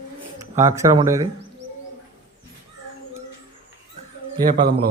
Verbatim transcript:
ఆ అక్షరం ఉండేది ఏ పదంలో?